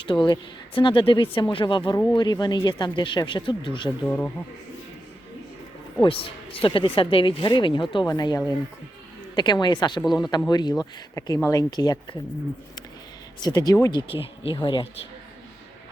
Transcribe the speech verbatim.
Це треба дивитися, може в Аврорі вони є там дешевше. Тут дуже дорого. Ось, сто п'ятдесят дев'ять гривень, готова на ялинку. Таке в моєї Саші було, воно там горіло. Такий маленький, як світодіодики, і горять.